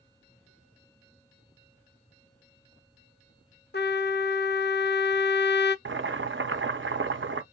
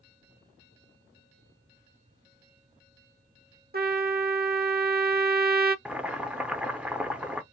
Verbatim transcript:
(no speech)